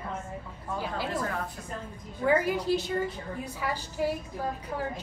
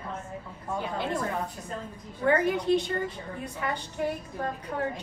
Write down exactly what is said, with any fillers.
Yeah, anyway, wear your t-shirt, use hashtag love color